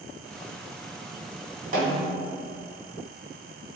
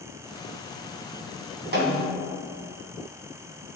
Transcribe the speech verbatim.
(no speech)